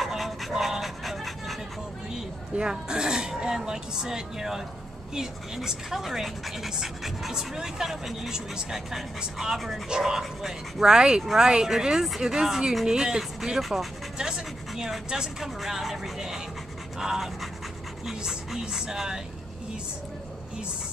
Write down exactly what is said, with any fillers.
of, uh, of what they call lead. Yeah. And like you said, you know, he and his coloring is it's really kind of unusual. He's got kind of this auburn chocolate. Right, right. Coloring. It is it is um, unique. That, it's beautiful. It doesn't you know it doesn't come around every day. Um, he's he's uh, he's he's